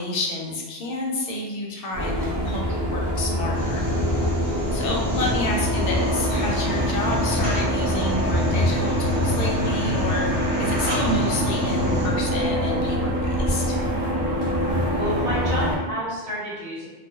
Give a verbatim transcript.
Automations can save you time and help you work smarter. So let me ask you this. Has your job started using more digital tools lately, or is it still mostly in person and paper based? Well, my job has started using